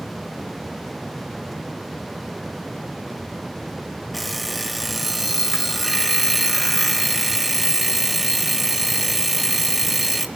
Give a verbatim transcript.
(no speech)